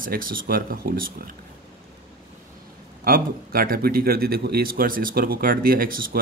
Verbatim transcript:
X square का whole square का। अब काटापीटी कर दी, देखो ए स्क्वायर से स्क्वायर को काट दिया, एक्स स्क्वायर